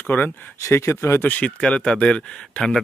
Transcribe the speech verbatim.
করেন সেই ক্ষেত্রে হয়তো শীতকালে তাদের ঠান্ডা